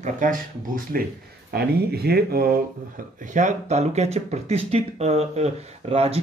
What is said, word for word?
प्रकाश भोसले आणि हे ह्या तालुक्याचे प्रतिष्ठित राजकीय